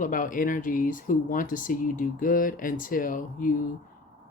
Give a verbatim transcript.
about energies who want to see you do good until you